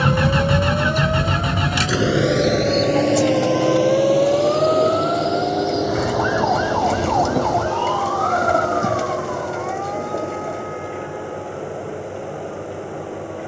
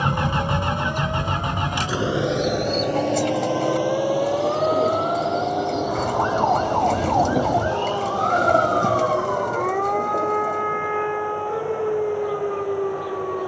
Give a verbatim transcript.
(no speech)